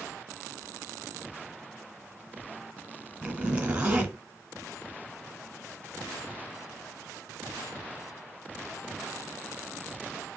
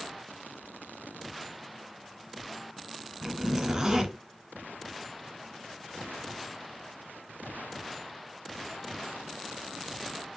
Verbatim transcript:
(no speech)